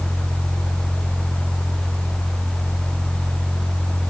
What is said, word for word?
(no speech)